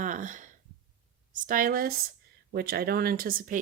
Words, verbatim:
uh, stylus, which I don't anticipate